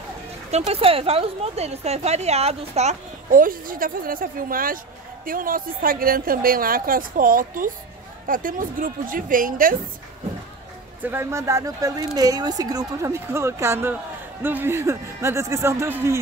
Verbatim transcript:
Então, pessoal, é vários modelos, tá? É variados, tá? Hoje a gente tá fazendo essa filmagem. Tem o nosso Instagram também lá com as fotos, tá? Temos grupo de vendas. Você vai mandar no, pelo e-mail esse grupo pra me colocar no, no, na descrição do vídeo.